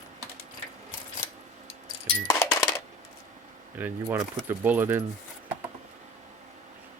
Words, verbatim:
And, and then you want to put the bullet in